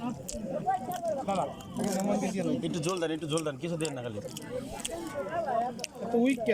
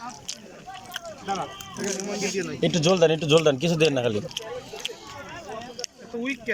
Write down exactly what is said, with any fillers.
একটু জল দেন, একটু জল দেন, কিছু দেন না খালি।